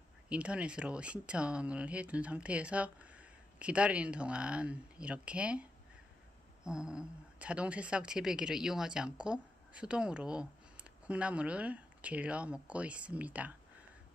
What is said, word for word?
인터넷으로 신청을 해둔 상태에서 기다리는 동안 이렇게 어, 자동 새싹 재배기를 이용하지 않고 수동으로 콩나물을 길러 먹고 있습니다.